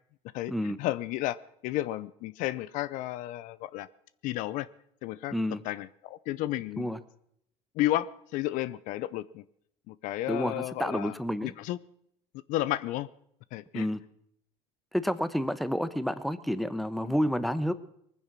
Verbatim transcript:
Đấy, Ừm, ờ, mình nghĩ là cái việc mà mình xem người khác, ơ, gọi là, thi đấu này, xem người khác tập ừm, tành này, nó cũng khiến cho đúng mình rồi, build up, xây dựng lên một cái động lực, ừm, một cái, đúng rồi, nó ơ, sẽ gọi tạo động lực là, cho mình ấy. niềm cảm xúc r rất là mạnh, đúng không? Đấy. Ừm. Thế trong quá trình bạn chạy bộ ấy thì bạn có cái kỷ niệm nào mà vui mà đáng nhớ?